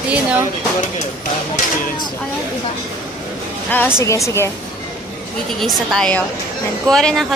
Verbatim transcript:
Yun, no? Ah, sige, sige. Gitigisa tayo. Kuha rin ako